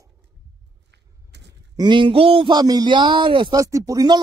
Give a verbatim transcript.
Ningún familiar está estipulado.